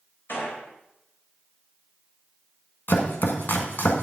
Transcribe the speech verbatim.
(no speech)